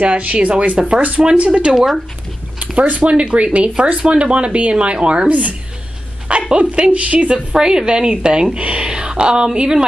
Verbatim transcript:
Uh, she is always the first one to the door, first one to greet me, first one to want to be in my arms. I don't think she's afraid of anything. Um, even my